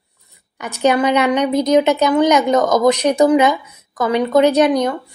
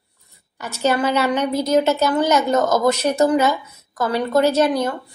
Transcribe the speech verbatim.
আজকে আমার রান্নার ভিডিওটা কেমন লাগলো অবশ্যই তোমরা কমেন্ট করে জানিও।